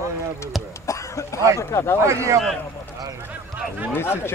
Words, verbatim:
Давай, давай.